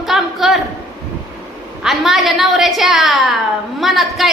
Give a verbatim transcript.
काम कर आणि माझ्या नवऱ्याच्या मनात काय